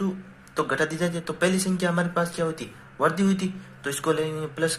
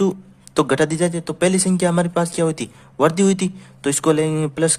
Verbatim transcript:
तो घटा दी जाती है। तो पहली संख्या हमारे पास क्या हुई थी, वर्धी हुई थी, तो इसको लेंगे प्लस